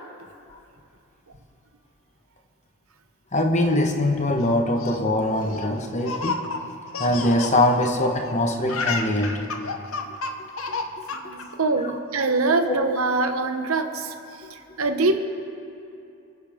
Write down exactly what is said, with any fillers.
I've been listening to a lot of the War on Drugs lately, and their sound is so atmospheric and layered. Oh, I love the war on drugs. A deep